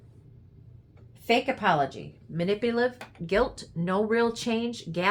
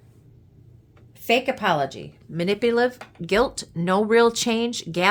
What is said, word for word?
Fake apology, manipulative, guilt, no real change,